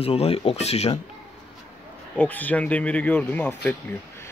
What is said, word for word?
Olay oksijen. Oksijen demiri gördü mü affetmiyor.